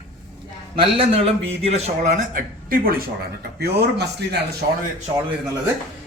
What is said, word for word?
നല്ല നീളം വീതിയുള്ള ഷോളാണ്, അടിപൊളി ഷോളാണ് കേട്ടോ. Pure മസ്ലിനാണ് shawl shawl വരുന്നുള്ളത്.